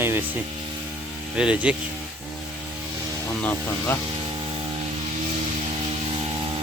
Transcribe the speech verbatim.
meyvesi verecek. Ondan sonra